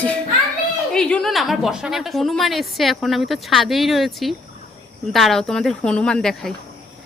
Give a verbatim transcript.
এই জন্য না আমার বর্ষাকালে হনুমান এসছে এখন, আমি তো ছাদেই রয়েছি। দাঁড়াও তোমাদের হনুমান দেখাই।